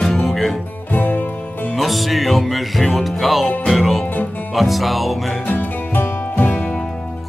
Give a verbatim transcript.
tuge. Nosio me život kao pero, bacao me